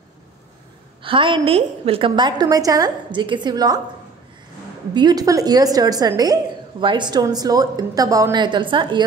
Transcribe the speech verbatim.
Hi అండి, welcome back to my channel జీకేసీ vlog. Beautiful year studs అండి. White స్టోన్స్లో ఎంత బాగున్నాయో తెలుసా. ఇయర్